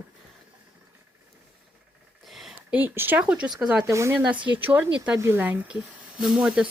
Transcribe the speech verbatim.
І ще хочу сказати, вони у нас є чорні та біленькі. Ви можете